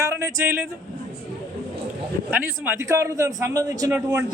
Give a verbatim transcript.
విచారణ చేయలేదు, కనీసం అధికారులు దానికి సంబంధించినటువంటి